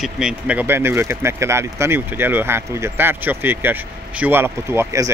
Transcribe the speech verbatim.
meg a benne ülőket meg kell állítani, úgyhogy elől-hátul ugye tárcsafékes és jó állapotúak ezek.